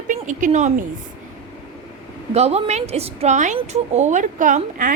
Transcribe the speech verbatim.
economies. Government is trying to overcome and